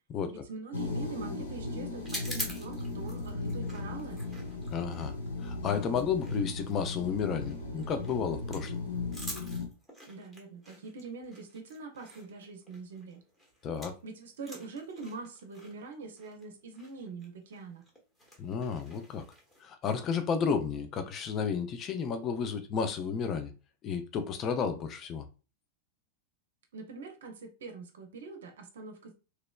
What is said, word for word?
Вот как. Осьминоги виды могли бы исчезнуть в подземных зонах до открытия кораллы. Ага. А это могло бы привести к массовому вымиранию? Ну, как бывало в прошлом. Да, верно. Такие перемены действительно опасны для жизни на Земле. Так. Ведь в истории уже были массовые вымирания, связанные с изменениями в океанах. А, вот как. А расскажи подробнее, как исчезновение течения могло вызвать массовое вымирание и кто пострадал больше всего? Например, в конце Пермского периода остановка